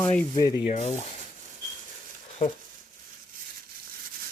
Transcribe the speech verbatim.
my video.